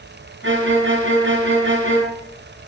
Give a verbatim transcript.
(no speech)